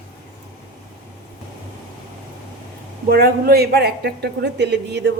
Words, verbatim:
বড়াগুলো এবার একটা একটা করে তেলে দিয়ে দেব।